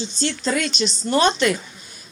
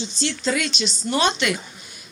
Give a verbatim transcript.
Ці три чесноти